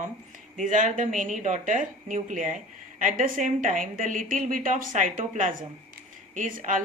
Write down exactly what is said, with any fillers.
These are the many daughter nuclei. At the same time, the little bit of cytoplasm is also